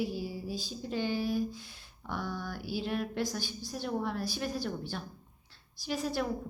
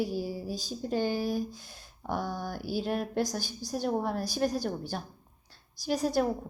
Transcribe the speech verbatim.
십일에 어, 일을 빼서 십이 세제곱 하면 십의 세제곱이죠. 십의 세제곱